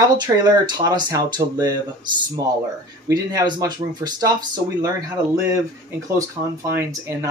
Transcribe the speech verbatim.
Travel trailer taught us how to live smaller. We didn't have as much room for stuff, so we learned how to live in close confines and not